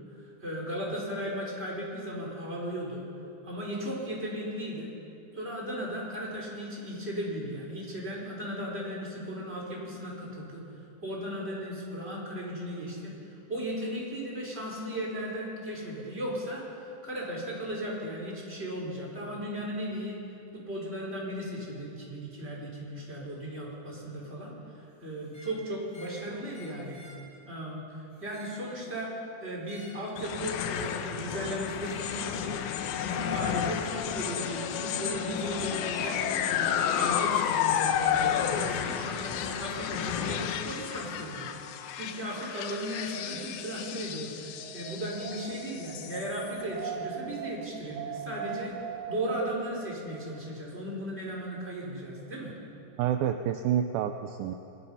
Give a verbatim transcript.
Ee, Galatasaray maçı kaybettiği zaman ağlıyordu. Ama çok yetenekliydi. Sonra Adana'da, Karataş'ın ilç, ilçede büyüdü yani. İlçeden Adana'da Adana Demirspor'un altyapısına katıldı. Oradan Adana Demirspor'a, Ankara Gücü'ne geçti. O yetenekliydi ve şanslı yerlerden keşfedildi. Yoksa Karataş'ta kalacaktı yani, hiçbir şey olmayacaktı. Ama dünyanın en iyi futbolcularından biri seçildi iki bin ikilerde, iki bin üçlerde o Dünya Kupası'nda falan. Ee, çok çok başarılıydı yani. Ee, yani sonuçta e, bir altyapı düzenlemesi Türkiye Afrikalıların en sıkıntı transferi. Bu da bir şey değil yani. Eğer Afrika yetiştiriyorsa biz de yetiştirebiliriz. Sadece doğru adamları seçmeye çalışacağız. Onun bunun elemanını kayırmayacağız, değil mi? Evet, evet, kesinlikle haklısın.